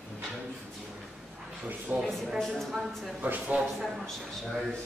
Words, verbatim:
Page trente. Page trente.